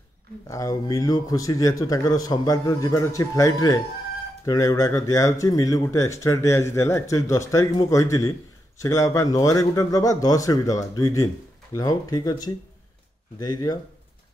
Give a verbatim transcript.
आ मिलू खुशी जेहेतु तांकर संवाद जीवार अच्छी फ्लाइट रे तेणु एगुड़ाक दिखाई मिलू गोटे एक्सट्रा डे आज देला एक्चुअली दस तारीख मुझे कही से कहला बापा नौ रे गोटे दबा दस रे भी दबा दुई दिन हाँ ठीक अच्छी दे दियो।